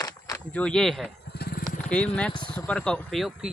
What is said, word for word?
जो ये है के मैक्स सुपर का उपयोग